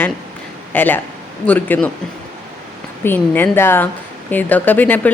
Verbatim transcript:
ഇല മുറിക്കുന്നു. പിന്നെന്താ ഇതൊക്കെ പിന്നെ